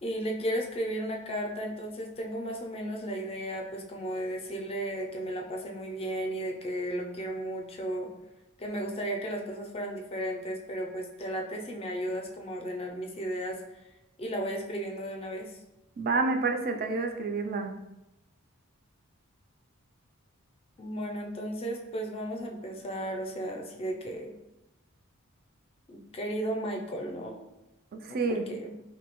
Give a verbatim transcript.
y le quiero escribir una carta, entonces tengo más o menos la idea, pues como de decirle que me la pasé muy bien y de que lo quiero mucho, que me gustaría que las cosas fueran diferentes, pero pues te late si me ayudas como a ordenar mis ideas y la voy escribiendo de una vez. Va, me parece, te ayudo a escribirla. Bueno, entonces pues vamos a empezar, o sea, así de que, querido Michael, ¿no? Sí, Porque